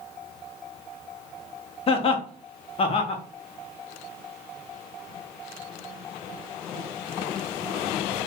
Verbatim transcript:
(no speech)